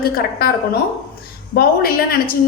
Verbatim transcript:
கரெக்டாக இருக்கணும். பவுல் இல்லைன்னு நினச்சிங்கன்னா